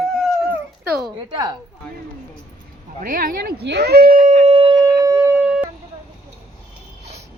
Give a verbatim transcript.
তো এটা আরে আমি জানি গিয়ে